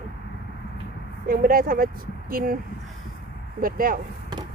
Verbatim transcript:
ยังไม่ได้ทำมากินเบิดแล้ว